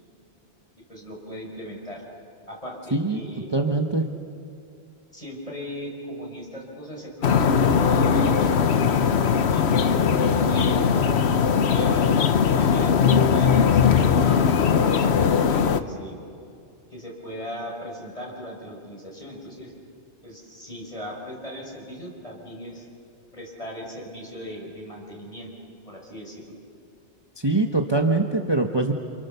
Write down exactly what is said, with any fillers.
y pues lo puede implementar. Aparte Sí, que totalmente. siempre, como en estas cosas, se pregunta uno por qué viene y qué se puede mejorar. que se, que se pueda presentar durante la utilización. Entonces, pues si se va a prestar el servicio, también es prestar el servicio de, de mantenimiento, por así decirlo. Sí, totalmente, pero pues